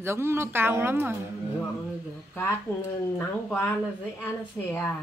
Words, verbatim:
giống nó cao lắm rồi. Ruộng cát nắng quá nó dễ nó xè.